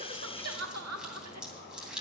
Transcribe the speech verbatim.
(no speech)